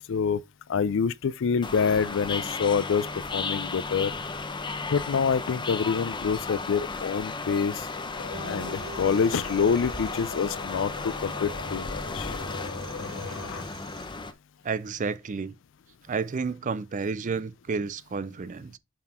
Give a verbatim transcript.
So I used to feel bad when I saw others performing better, but now I think everyone grows at their own pace, and college slowly teaches us not to compete too much. Exactly. I think comparison kills confidence.